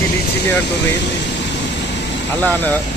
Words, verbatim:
Chili chili anturin. Ala na